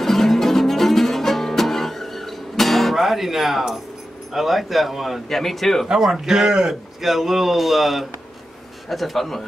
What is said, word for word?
Alrighty now. I like that one. Yeah, me too. That one's good. It's got a little, uh... That's a fun one.